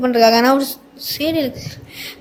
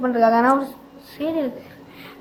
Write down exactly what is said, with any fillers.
பண்ணுறதுக்காக. ஆனால் ஒரு சீரியல்